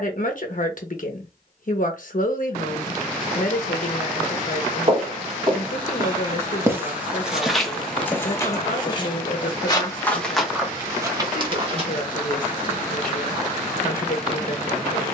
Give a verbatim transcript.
It much at heart to begin. He walked slowly home, meditating that emphasized emotion, and thinking over Mister Dummont's psychology and some thought of me over perhaps the fact. "Stupid," interrupted the assistant commissioner, contradicting the definition.